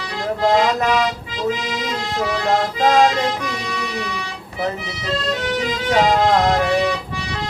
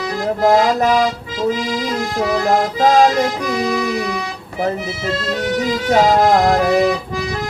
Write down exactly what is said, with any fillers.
बाला हुई सोलह साल की, पंडित जी विचार